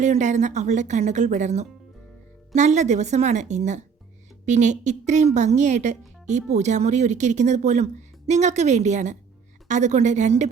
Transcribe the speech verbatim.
ഉണ്ടായിരുന്ന അവളുടെ കണ്ണുകൾ വിടർന്നു. നല്ല ദിവസമാണ് ഇന്ന്. പിന്നെ ഇത്രയും ഭംഗിയായിട്ട് ഈ പൂജാമുറി ഒരുക്കിയിരിക്കുന്നത് പോലും നിങ്ങൾക്ക് വേണ്ടിയാണ്. അതുകൊണ്ട് രണ്ട്